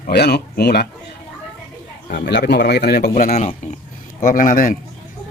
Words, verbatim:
O yan o, pumula. Ah, malapit mo para makita nila yung pagmula na ano. Kapap lang natin.